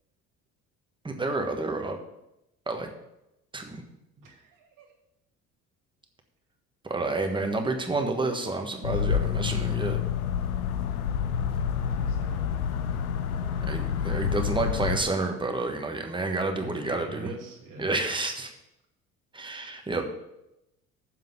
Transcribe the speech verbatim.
There are other, uh, I like two, but uh, hey man, number two on the list, so I'm surprised you haven't mentioned him yet. He, he doesn't like playing center, but uh, you know, yeah, man, gotta do what he gotta do. Yes, Yeah. yes. Yep.